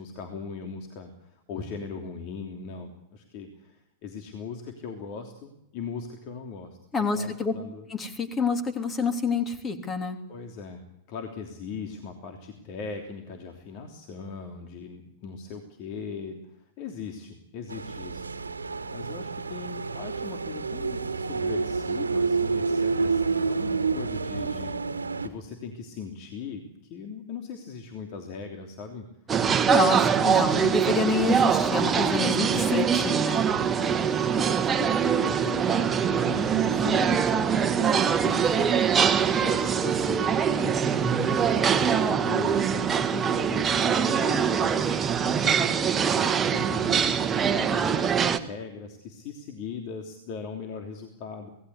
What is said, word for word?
música ruim ou música ou gênero ruim, não. Acho que existe música que eu gosto e música que eu não gosto. É música Claro que que você se quando identifica e música que você não se identifica, né? Pois é. Claro que existe uma parte técnica de afinação, de não sei o quê. Existe, existe isso. Mas eu acho que tem parte de uma coisa tão subversiva, assim, etcétera. Tão coisa de, de que você tem que sentir que eu não eu não sei se existe muitas regras, sabe? Não, acho que não, não deveria nem existir, é uma coisa muito instintiva. Regras que, se seguidas, darão o melhor resultado.